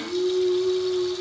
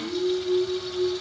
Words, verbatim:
(no speech)